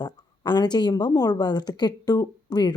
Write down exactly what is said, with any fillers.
അങ്ങനെ ചെയ്യുമ്പോൾ മോൾ ഭാഗത്ത് കെട്ടു വീഴും.